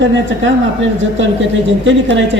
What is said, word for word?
करण्याचं काम आपल्याला जत तालुक्यातल्या जनतेने करायचं आहे.